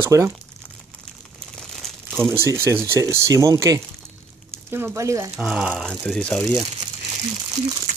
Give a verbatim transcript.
escuela? Si, si, si, ¿Simón qué? Simón Bolívar. Ah, entonces sí sabía.